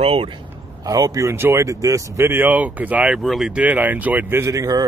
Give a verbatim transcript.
road. I hope you enjoyed this video, because I really did. I enjoyed visiting her.